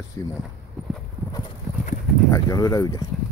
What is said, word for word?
Simona. Ayo lo era